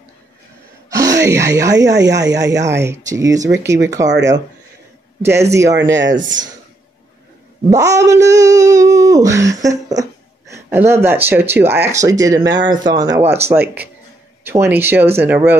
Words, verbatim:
Ay, ay, ay, ay, ay, ay, ay, to use Ricky Ricardo. Desi Arnaz. Babalu! I love that show too. I actually did a marathon. I watched like twenty shows in a row.